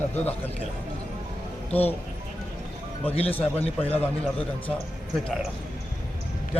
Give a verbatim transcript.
अर्ज दाखल केला. तो बघिले साहेबांनी पहिला जामीन अर्ज त्यांचा फेटाळला.